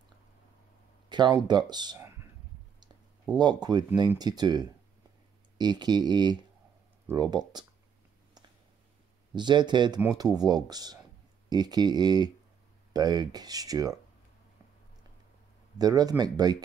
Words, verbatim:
Cal Dutz, Lockwood ninety-two, aka Robert. Zhead Motovlogs, aka Big Stuart. The Rhythmic Bike